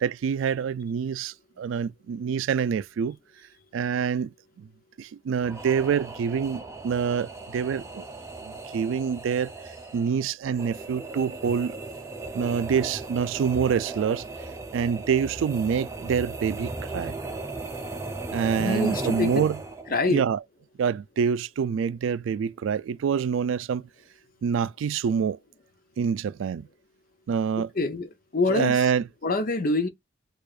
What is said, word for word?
that he had a niece, a niece and a nephew, and he- uh, they were giving uh, they were giving their niece and nephew to hold uh, this uh, sumo wrestlers, and they used to make their baby cry. He And used the to make the more, cry. yeah, yeah, they used to make their baby cry. It was known as some naki sumo in Japan. uh, Okay, what else? and What are they doing?